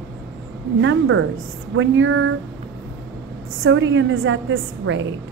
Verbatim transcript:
Numbers, when your sodium is at this rate,